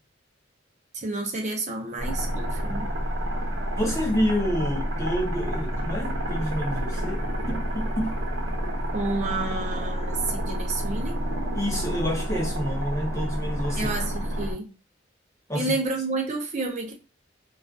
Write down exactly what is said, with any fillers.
Senão seria só mais um filme. Você viu todo. Como é? Todos os nomes de você? Com a Sydney Sweeney. Isso, eu acho que é esse o nome, né? Todos menos você. Eu assisti. Me Nossa, lembrou muito o filme